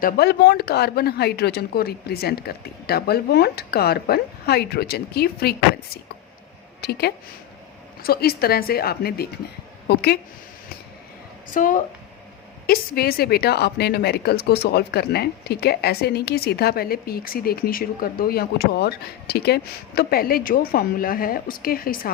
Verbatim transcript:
Double bond carbon hydrogen को represent करती है, डबल बॉन्ड कार्बन हाइड्रोजन की फ्रीक्वेंसी को, ठीक है। सो so, इस तरह से आपने देखना है, ओके। सो so, इस वे से बेटा आपने न्यूमेरिकल्स को सॉल्व करना है, ठीक है। ऐसे नहीं कि सीधा पहले पीक्स ही देखनी शुरू कर दो या कुछ और, ठीक है। तो पहले जो फार्मूला है उसके हिसाब